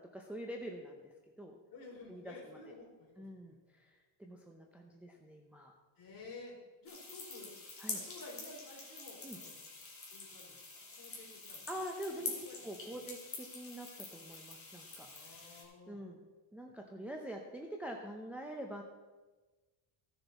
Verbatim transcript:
とかそういうレベルなんですけど、生み出すまで、うん、でもそんな感じですね今。えー、じゃあ一つ、はい、ああ、でも結構肯定的になったと思います。なんか、うん、なんかとりあえずやってみてから考えれば